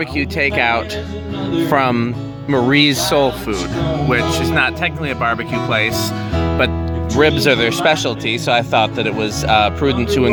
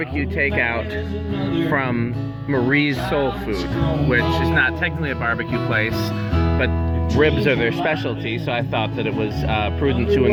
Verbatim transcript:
Barbecue takeout from Marie's Soul Food, which is not technically a barbecue place, but ribs are their specialty, so I thought that it was uh, prudent to